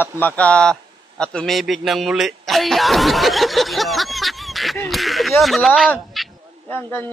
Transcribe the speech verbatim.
at maka at umibig ng muli. Yan lang. Yan ganyan.